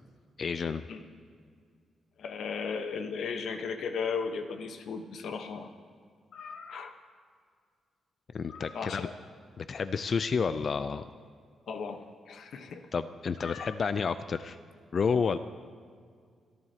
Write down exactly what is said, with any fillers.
Asian. آه الايجن كده كده، واليابانيز فود بصراحة انت كده بعشق. بت- بتحب السوشي ولا؟ طبعا. طب انت بتحب انهي اكتر، رو ولا؟